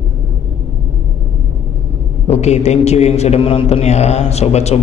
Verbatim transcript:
Oke, thank you yang sudah menonton ya, sobat-sobat.